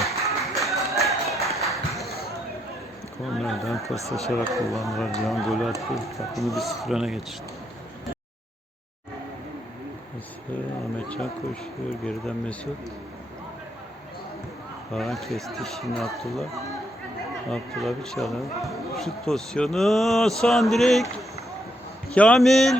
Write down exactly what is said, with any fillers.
Kornerden paslaşarak kullandılar. Cihan golü attı. Takımı bir sıfır öne geçirdi. Ahmetcan koşuyor. Geriden Mesut. Kaan kesti. Şimdi Abdullah. Abdullah bir çalım. Şut pozisyonu. Sandrik. Kamil.